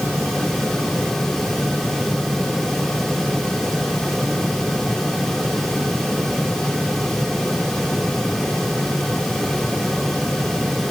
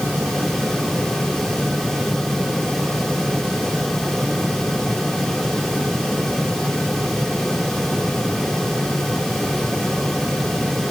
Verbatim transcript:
(no speech)